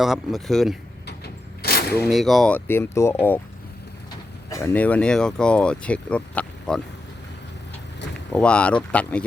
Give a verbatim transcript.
ครับเมื่อคืนพรุ่งนี้ก็เตรียมตัวออกวันนี้วันนี้ก็ก็เช็ครถตักก่อนเพราะว่ารถตักนี่